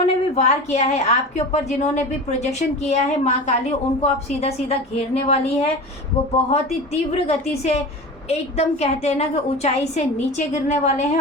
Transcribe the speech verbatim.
जिन्होंने भी वार किया है आपके ऊपर, जिन्होंने भी प्रोजेक्शन किया है, माँ काली उनको आप सीधा सीधा घेरने वाली है। वो बहुत ही तीव्र गति से एकदम कहते हैं ना कि ऊंचाई से नीचे गिरने वाले हैं।